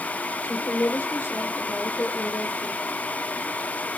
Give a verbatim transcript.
To familiarize myself with adequate radar frequency.